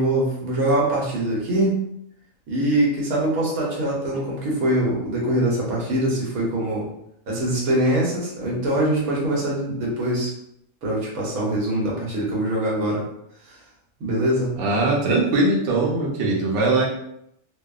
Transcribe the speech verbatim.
Vou, vou jogar uma partida aqui e quem sabe eu posso estar te relatando como que foi o decorrer dessa partida, se foi como essas experiências. Então a gente pode começar depois para eu te passar o resumo da partida que eu vou jogar agora. Beleza? Ah, tranquilo então, meu querido. Vai lá.